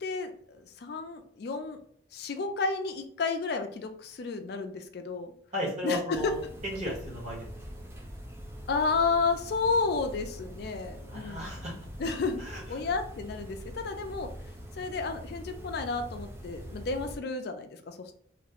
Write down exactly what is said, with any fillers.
で、さん、よん、よん、ごかいにいっかいぐらいは既読スルーになるんですけど。はい、それはその返事が必要な場合です。ああ、そうですね。うん、おやってなるんですけど、ただでも、それであの返事来ないなと思って、ま、電話するじゃないですか、そし